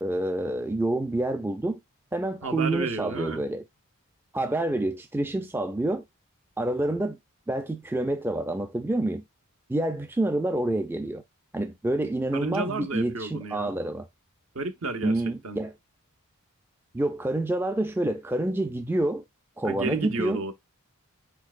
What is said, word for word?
e, yoğun bir yer buldum. Hemen Haber kuyruğunu veriyor değil sallıyor mi? böyle. Haber veriyor, titreşim sallıyor. Aralarında belki kilometre var, anlatabiliyor muyum? Diğer bütün arılar oraya geliyor. Hani böyle inanılmaz Karıncalar bir da yapıyor iletişim bunu ya. ağları var. Garipler Hmm, gerçekten. ya, yok, karıncalarda şöyle, karınca gidiyor, Ha kovana geri gidiyor gidiyor. o.